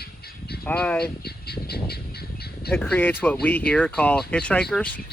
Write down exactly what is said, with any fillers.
Hi. It creates what we here call hitchhikers.